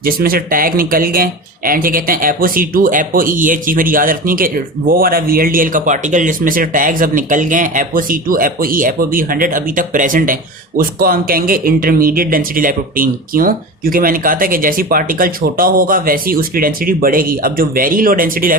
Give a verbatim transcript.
जिसमें से टैग निकल गए एंड क्या कहते हैं एपो सी टू एपो ई, ये चीज़ मेरी याद रखनी कि वो वाला वी एल डी एल का पार्टिकल जिसमें से टैग्स अब निकल गए apo C to apo E apo be hundred अभी तक प्रेजेंट है, उसको हम कहेंगे इंटरमीडिएट डेंसिटी लाइपोप्रोटीन। क्यों? क्योंकि मैंने कहा था कि जैसी पार्टिकल छोटा होगा वैसी उसकी डेंसिटी बढ़ेगी। अब जो वेरी लो डेंसिटी